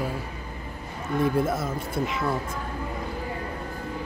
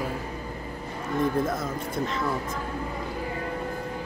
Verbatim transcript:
اللي بالأرض تنحاط.